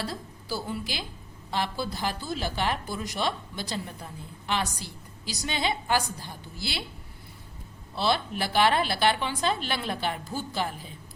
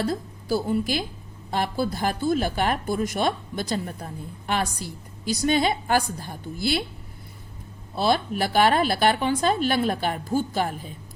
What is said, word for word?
तो उनके आपको धातु, लकार, पुरुष और वचन बताने हैं। आसीत, इसमें है अस धातु ये, और लकारा, लकार कौन सा है? लंग लकार, भूतकाल है।